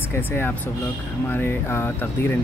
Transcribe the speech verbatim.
कैसे हैं आप सब लोग हमारे तकदीर